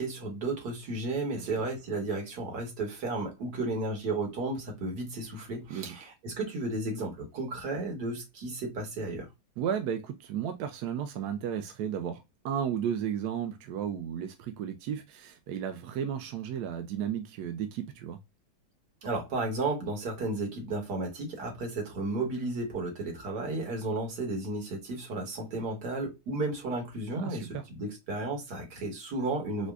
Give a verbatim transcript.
sur d'autres sujets, mais c'est vrai, si la direction reste ferme ou que l'énergie retombe, ça peut vite s'essouffler. Logique. Est-ce que tu veux des exemples concrets de ce qui s'est passé ailleurs? Ouais, bah, écoute, moi personnellement, ça m'intéresserait d'avoir un ou deux exemples, tu vois, où l'esprit collectif, bah, il a vraiment changé la dynamique, heu, d'équipe, tu vois? Alors, par exemple, dans certaines équipes d'informatique, après s'être mobilisées pour le télétravail, elles ont lancé des initiatives sur la santé mentale ou même sur l'inclusion. Ah Et ce super. type d'expérience, ça a créé souvent une